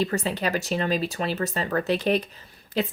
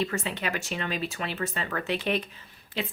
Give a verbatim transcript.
eighty percent cappuccino, maybe twenty percent birthday cake. It's